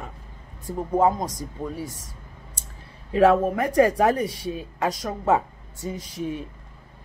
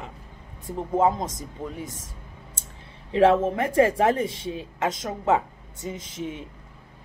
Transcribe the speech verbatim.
tí gbogbo wa mọ̀ sí police. Ìràwọ̀ mẹ́tẹ̀ẹ̀ta lè ṣe aṣọ́gbà tí ń ṣe